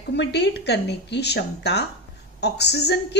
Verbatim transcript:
एक्कोमोडेट करने की क्षमता ऑक्सीजन की